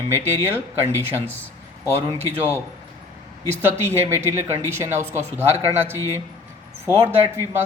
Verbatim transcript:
Material conditions, और उनकी जो स्थिति है मटेरियल कंडीशन है उसको सुधार करना चाहिए। For that we must